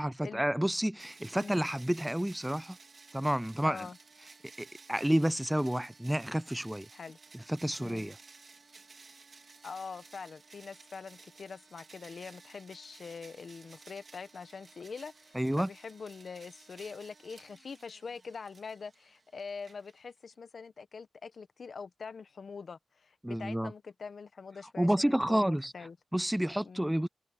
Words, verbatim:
على الفتة ال آآ بُصّي، الفتة اللي حبيتها أوي بصراحة طبعًا، طبعًا أ آه. أ ليه بس سبب واحد، إنها أخف شوية، حلو. الفتة إمم. السورية. آه فعلًا، في ناس فعلًا كتير أسمع كده، اللي هي ما تحبش المصرية بتاعتنا عشان تقيلة، أيوه. فبيحبوا ال السورية يقول لك إيه خفيفة شوية كده على المعدة، آآ ما بتحسش مثلًا إن أنت أكلت أكل كتير أو بتعمل حموضة، بتاعتنا بالضبط. ممكن تعمل حموضة شوية عشان وبسيطة المكون خالص، مختلف. بُصّي بيحطوا إمم. إيه، بُ